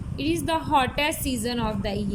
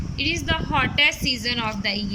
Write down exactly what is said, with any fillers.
It is the hottest season of the year.